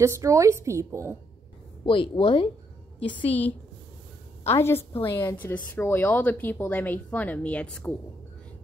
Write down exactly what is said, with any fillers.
destroys people. Wait, what? You see, I just plan to destroy all the people that made fun of me at school.